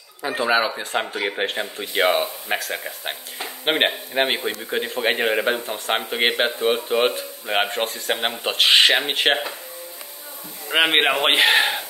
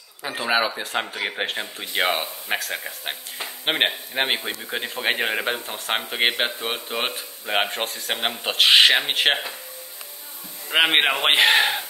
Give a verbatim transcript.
Nem tudom rárakni a számítógépre, és nem tudja megszerkeszteni. Na minden, reméljük, hogy működni fog. Egyelőre bedugtam a számítógépbe, tölt, tölt, legalábbis azt hiszem, nem mutat semmit se. Remélem, hogy